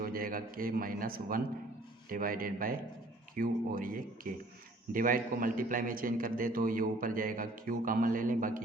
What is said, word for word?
हो जाएगा के minus one divided by Q और ये के। डिवाइड को मल्टीप्लाई में चेंज कर दे तो ये ऊपर जाएगा, क्यू कॉमन ले लें, बाकी